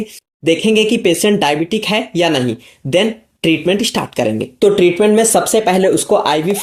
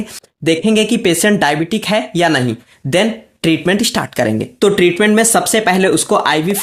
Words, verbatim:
देखेंगे कि patient diabetic है या नहीं, देन ट्रीटमेंट स्टार्ट करेंगे। तो ट्रीटमेंट में सबसे पहले उसको आईवी